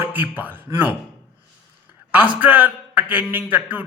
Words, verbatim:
Epal. No. After attending the two